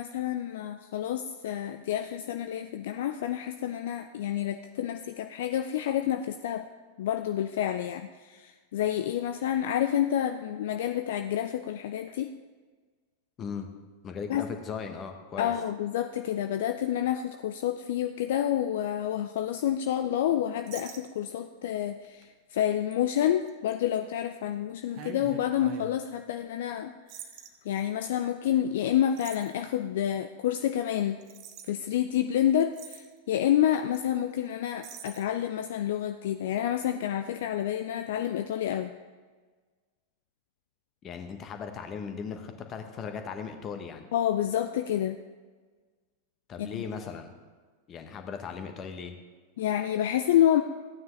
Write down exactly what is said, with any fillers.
مثلا خلاص دي اخر سنة ليا في الجامعة، فانا حاسة ان انا يعني رتبت لنفسي كام حاجة، وفي حاجات نفذتها برضو بالفعل يعني. زي ايه مثلا؟ عارف انت المجال بتاع الجرافيك والحاجات دي؟ امم مجال بس الجرافيك ديزاين، اه اه كويس. بالظبط كده، بدأت ان انا اخد كورسات فيه وكده و- وهخلصه ان شاء الله، وهبدأ اخد كورسات آه، في الموشن برضو، لو تعرف عن الموشن وكده. ايوه وبعد ما ايوه. اخلص هبدأ ان انا يعني مثلا ممكن يا اما فعلا اخد آه، كورس كمان في ثري دي بلندر، يا اما مثلا ممكن ان انا اتعلم مثلا لغة جديدة. يعني انا مثلا كان على فكرة على بالي ان انا اتعلم ايطالي قوي. يعني انت حابه تتعلمي من ضمن الخطه بتاعتك الفتره الجايه تعلمي ايطالي يعني؟ اه بالظبط كده. طب ليه يعني مثلا؟ يعني حابه تتعلمي ايطالي ليه؟ يعني بحس ان هو